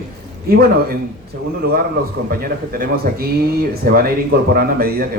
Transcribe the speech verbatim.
Y bueno, en segundo lugar, los compañeros que tenemos aquí se van a ir incorporando a medida que